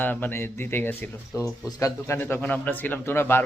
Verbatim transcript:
মানে দিতে গেছিল, তো ফুচকার দোকানে তখন আমরা ছিলাম, তোমরা বার